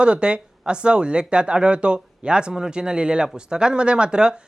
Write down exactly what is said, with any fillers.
होते असा उल्लेख त्यात आढळतो। याच मनुचीने लिहिलेल्या पुस्तकांमध्ये मात्र